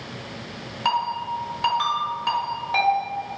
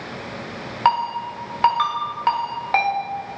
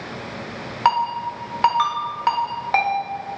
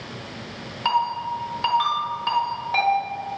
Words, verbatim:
(no speech)